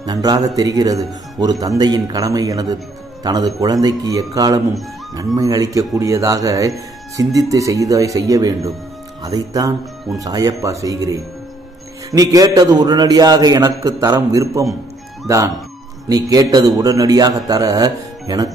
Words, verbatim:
நன்றாக தெரிகிறது. ஒரு தந்தையின் கடமை எனது தனது குழந்தைக்கு எக்காலமும் நன்மை அளிக்கக்கூடியதாக சிந்தித்து செய்த செய்ய வேண்டும். அதைத்தான் உன் சாயப்பா செய்கிறேன். நீ கேட்டது உடனடியாக எனக்கு தரம் விருப்பம் தான். நீ கேட்டது உடனடியாக தர எனக்கு